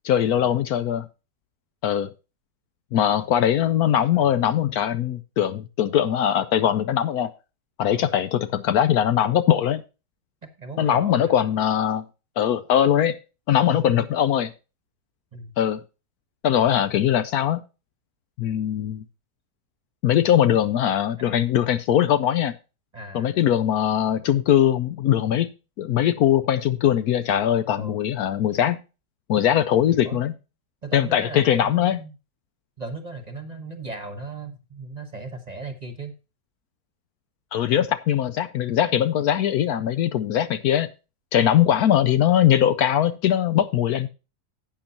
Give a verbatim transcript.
Chơi thì lâu lâu mới chơi cơ. Ờ, mà qua đấy nó, nó nóng ơi nóng luôn, trời ơi, tưởng tưởng tượng ở, ở Sài Gòn mình nó nóng rồi nha. Ở đấy chắc phải tôi cảm, cảm giác như là nó nóng gấp bội đấy. Hai mươi mốt Nó độ. nóng mà nó còn ờ ờ ờ luôn đấy, nó nóng mà nó còn nực nữa ông ơi. Ừ. Ờ, xong rồi hả, kiểu như là sao á. Ừm, mấy cái chỗ mà đường hả, đường thành đường thành phố thì không nói nha. Còn À, mấy cái đường mà chung cư, đường mấy mấy cái khu quanh chung cư này kia, trời ơi toàn ồ, mùi hả, mùi rác. Mùi rác là thối cái dịch ủa, luôn đấy. tôi Thêm tưởng tại cái trời là nóng nữa ấy. dọn nước đó là cái nó, nó nước giàu, nó nó sẽ sạch sẽ này kia chứ. Ừ thì nó sạch nhưng mà rác thì rác thì vẫn có rác chứ, ý là mấy cái thùng rác này kia ấy. Trời nóng quá mà thì nó nhiệt độ cao ấy, chứ nó bốc mùi lên.